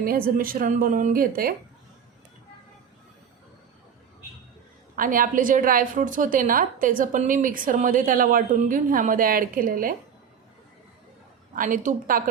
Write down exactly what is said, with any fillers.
मी याचं मिश्रण बनवून घेते आणि आपले जे ड्रायफ्रूट्स होते ना त्याचं पण मी मिक्सरमध्ये त्याला वाटून घेऊन ह्यामध्ये ॲड केलेलं आहे आणि तूप टाक